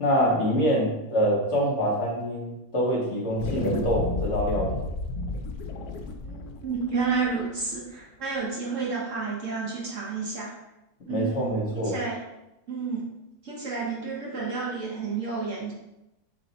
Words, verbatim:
那里面的中华餐厅都会提供杏仁豆腐这道料理。嗯，原来如此。那有机会的话，一定要去尝一下。没错，没听起错。来，嗯，听起来你对日本料理也很有研究。